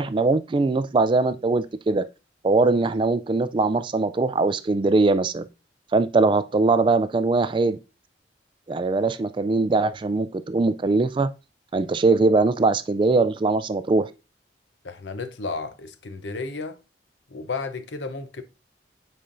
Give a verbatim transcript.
احنا ممكن نطلع زي ما انت قلت كده، حوار ان احنا ممكن نطلع مرسى مطروح او اسكندريه مثلا. فانت لو هتطلعنا بقى مكان واحد، يعني بلاش مكانين ده عشان ممكن تكون مكلفه. فانت شايف ايه بقى، نطلع اسكندريه ولا نطلع مرسى مطروح؟ احنا نطلع اسكندرية، وبعد كده ممكن